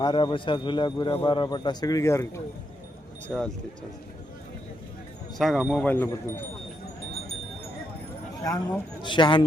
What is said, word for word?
आऱ्या बशा झुल्या गुऱ्या बारा पट्टा सगळी गॅरंटी. चालते चालते. सांगा मोबाईल नंबर तुमचा. शहाण्णव शहाण्णव